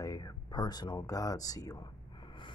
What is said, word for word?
a personal God seal.